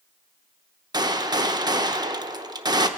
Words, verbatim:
(no speech)